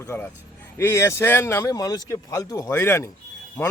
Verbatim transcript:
দরকার আছে। এই এসআইআর নামে মানুষকে ফালতু হয়রানি